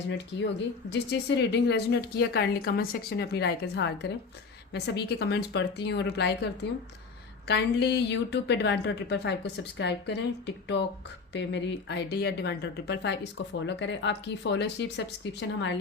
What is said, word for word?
Resonate की होगी। जिस चीज़ से रीडिंग रेजोनेट किया काइंडली कमेंट सेक्शन में अपनी राय का इजहार करें। मैं सभी के कमेंट्स पढ़ती हूँ और रिप्लाई करती हूँ। काइंडली यूट्यूब पे डिवाइन ट्रिपल फाइव को सब्सक्राइब करें। टिकटॉक पे मेरी आईडी है डिवाइन ट्रिपल फाइव, इसको फॉलो करें। आपकी फॉलोशिप सब्सक्रिप्शन हमारे लिए